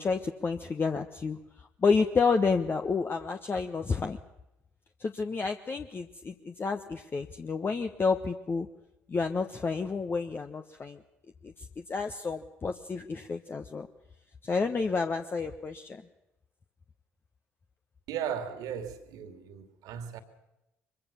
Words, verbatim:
try to point fingers at you, but you tell them that, oh, I'm actually not fine. So to me, I think it's it, it has effect. You know, when you tell people you are not fine, even when you are not fine, it, it's it has some positive effect as well. So I don't know if I've answered your question. Yeah, yes, you you answer